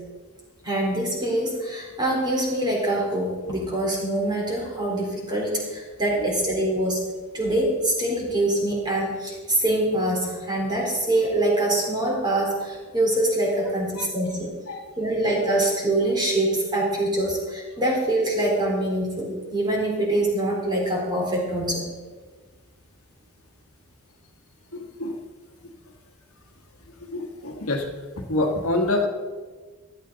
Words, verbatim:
And this phase uh, gives me like a hope because no matter how difficult that yesterday was, today still gives me a same pass, and that say like a small pass uses like a consistency. Even like a slowly shapes our futures that feels like a meaningful, even if it is not like a perfect also. Yes. Wha- On the